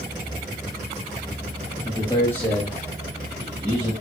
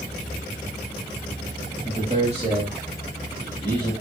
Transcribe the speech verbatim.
The third set, use it.